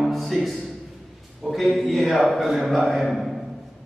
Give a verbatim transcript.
Six. Okay, ये है आपका लैम्डा एम।